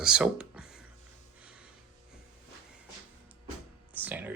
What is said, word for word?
The soap. Standard